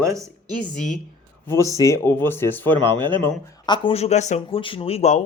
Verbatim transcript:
e se você ou vocês formal em alemão, a conjugação continua igual